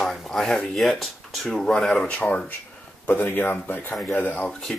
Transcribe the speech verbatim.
time. I have yet to run out of a charge, but then again, I'm that kind of guy that I'll keep